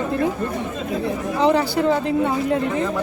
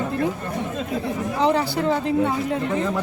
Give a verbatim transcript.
ಅವ್ರ ಆಶೀರ್ವಾದದಿಂದ ನಾವು ಇಲ್ಲದಿದ್ದೀವಿ.